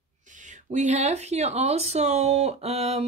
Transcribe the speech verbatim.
We have here also um,